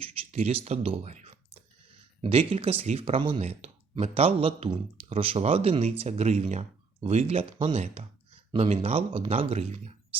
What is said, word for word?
тисячу чотириста доларів. Декілька слів про монету. Метал – латунь, грошова одиниця – гривня, вигляд – монета, номінал – одна гривня.